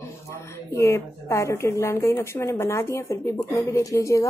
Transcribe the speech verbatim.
ये parotid gland का ही नक्शा मैंने बना दिया, फिर भी बुक में भी देख लीजिएगा।